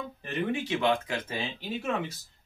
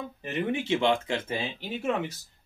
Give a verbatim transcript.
revenue की बात करते हैं इन इकोनॉमिक्स